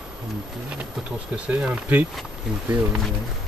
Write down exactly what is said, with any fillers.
Pas trop ce que c'est, un P. Une P, ouais.